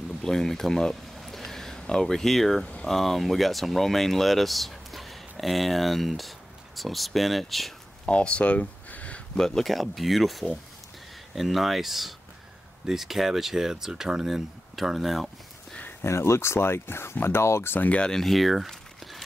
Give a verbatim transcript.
the bloom and come up. Over here um, we got some romaine lettuce and some spinach also, but look how beautiful and nice these cabbage heads are turning in turning out. And it looks like my dog's done got in here